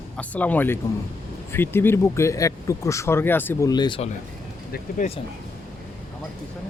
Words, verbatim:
আসসালামু আলাইকুম। পৃথিবীর বুকে এক টুকরো স্বর্গে আছি বললেই চলে। দেখতে পেয়েছেন আমার পিছনে